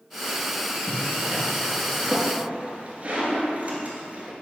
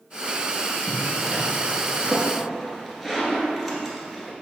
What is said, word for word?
(no speech)